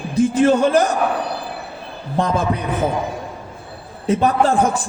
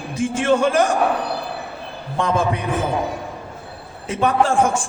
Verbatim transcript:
দ্বিতীয় হলো মা বাপের হক। এই বান্দার হক